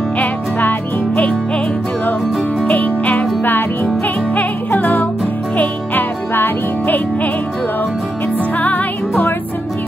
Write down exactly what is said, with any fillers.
everybody, hey, hey, hello. Hey, everybody, hey, hey, hello. Hey, everybody, hey, hey, hello. It's time for some